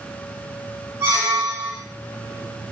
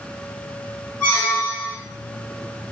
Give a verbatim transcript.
(no speech)